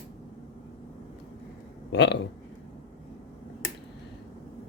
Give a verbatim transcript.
Uh-oh.